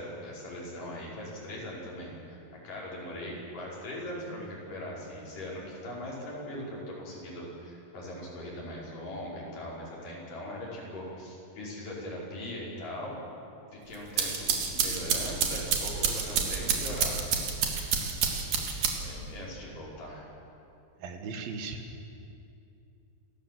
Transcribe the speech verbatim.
essa lesão aí faz uns três anos também. A cara, eu demorei quase três anos para me recuperar, assim. Esse ano que tá mais tranquilo, que eu tô conseguindo fazer umas corridas mais longas e tal, mas até então era tipo, fiz fisioterapia e tal, fiquei um tempo melhorando, daqui a pouco eu tô fazendo um treino piorado. É tenso de voltar. É difícil.